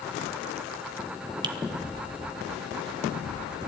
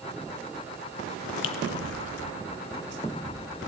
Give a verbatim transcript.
(no speech)